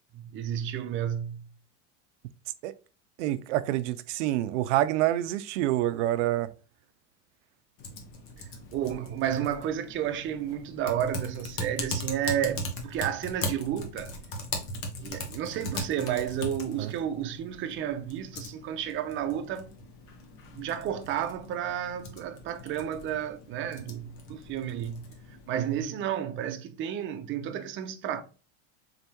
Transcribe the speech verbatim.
Existiu mesmo. É, e acredito que sim. O Ragnar existiu, agora. Oh, mas uma coisa que eu achei muito da hora dessa série, assim, é. Porque as cenas de luta, não sei você, mas eu, os, que eu, os filmes que eu tinha visto, assim, quando chegava na luta, já cortava pra, pra, pra trama da, né, do, do filme ali. Mas nesse não, parece que tem, tem toda a questão de estratégia